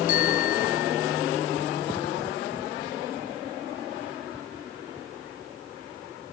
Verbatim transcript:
(no speech)